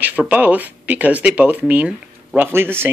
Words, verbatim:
for both because they both mean roughly the same